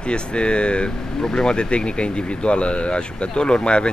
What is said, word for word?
Este problema de tehnică individuală a jucătorilor, mai avem